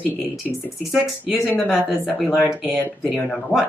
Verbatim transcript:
P eighty-two sixty-six using the methods that we learned in video number one.